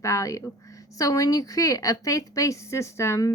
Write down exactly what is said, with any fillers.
value. So when you create a faith-based system